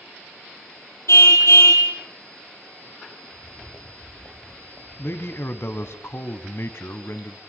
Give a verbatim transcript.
Lady Arabella's cold nature rendered